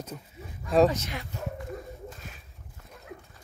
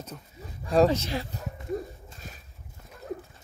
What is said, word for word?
हो